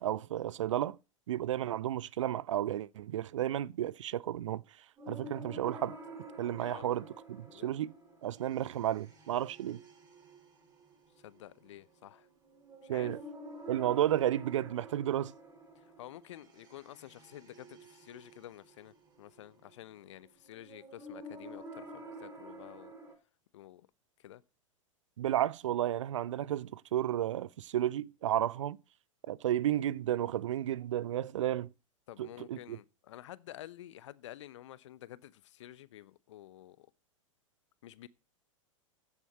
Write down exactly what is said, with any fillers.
او في صيدله بيبقى دايما عندهم مشكله مع، او يعني بيخ- دايما بيبقى في شكوى منهم. على فكره انت مش اول حد يتكلم معايا حوار التوكسيولوجي، اسنان مرخم عليه ما اعرفش ليه. تصدق ليه؟ صح. مش عارف. يعني الموضوع ده غريب بجد، محتاج دراسه. هو ممكن يكون اصلا شخصية دكاترة الفسيولوجي كده بنفسنا مثلا، عشان يعني الفسيولوجي قسم اكاديمي اكتر فبيذاكروا بقى و... وكده. بالعكس والله، يعني احنا عندنا كذا دكتور آه، فسيولوجي اعرفهم، آه، طيبين جدا وخدومين جدا ويا سلام. طب ت- ت- ممكن انا حد قال لي حد قال لي ان هم عشان دكاترة الفسيولوجي بيبقوا مش